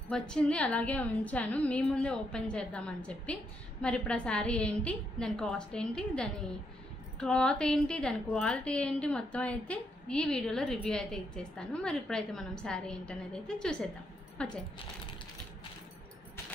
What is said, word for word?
వచ్చింది అలాగే ఉంచాను, మీ ముందే ఓపెన్ చేద్దామని చెప్పి. మరి ఇప్పుడు ఆ శారీ ఏంటి, దాని కాస్ట్ ఏంటి, దాని క్లాత్ ఏంటి, దాని క్వాలిటీ ఏంటి, మొత్తం అయితే ఈ వీడియోలో రివ్యూ అయితే ఇచ్చేస్తాను. మరి ఇప్పుడైతే మనం శారీ ఏంటి అనేది అయితే చూసేద్దాం. వచ్చే